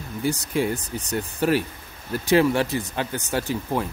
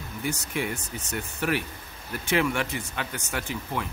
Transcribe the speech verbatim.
In this case, it's a three, the term that is at the starting point.